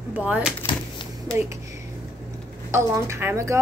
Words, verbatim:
bought like a long time ago.